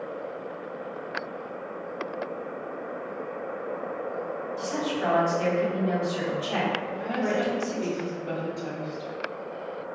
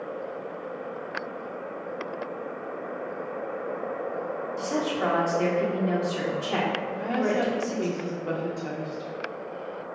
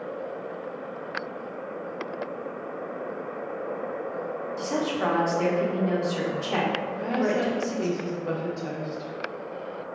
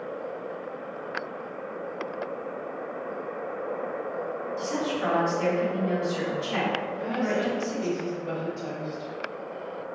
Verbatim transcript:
To such frauds, there can be no certain check. How is For it to science be successful. cases especially touched?